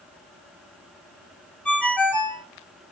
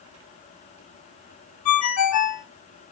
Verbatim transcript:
(no speech)